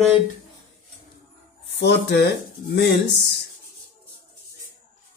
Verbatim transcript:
forty mils